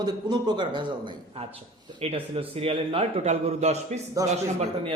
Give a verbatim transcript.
কোনো প্রকার ভেজাল নাই। আচ্ছা, তো এটা ছিল সিরিয়ালের নয়, টোটাল গরু দশ পিস। দশ নাম্বারটা